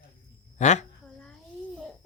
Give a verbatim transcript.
ฮะ